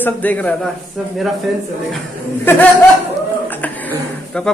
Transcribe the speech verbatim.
सब देख रहा था, सब मेरा फैन चलेगा।